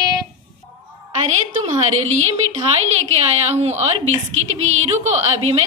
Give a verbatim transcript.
अरे तुम्हारे लिए मिठाई लेके आया हूँ और बिस्किट भी। रुको अभी मैं